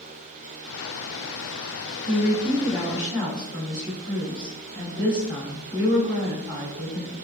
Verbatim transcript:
He repeated our shouts from his recruits, and this time we were gratified with his